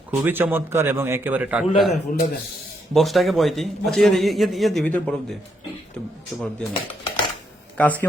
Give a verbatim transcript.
খুবই চমৎকার এবং একেবারে টাটকা। বক্সটাকে বয়তি, আচ্ছা ইয়ে ইয়ে দিয়ে ভিতরে বরফ দিয়ে, একটু বরফ দিয়ে না কাজ কি